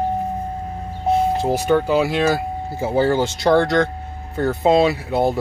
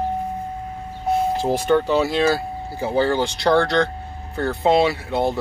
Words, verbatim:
So we'll start down here. You got wireless charger for your phone. It all